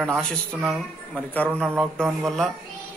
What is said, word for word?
ఆశిస్తున్నాను. మరి corona lockdown వల్ల